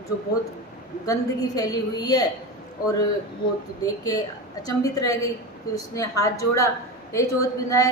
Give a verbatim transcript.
जो बहुत गंदगी फैली हुई है और वो देख के अचंभित रह गई। तो उसने हाथ जोड़ा, हे चौथ विनायक